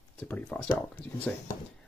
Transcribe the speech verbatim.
It's a pretty fast out, as you can see.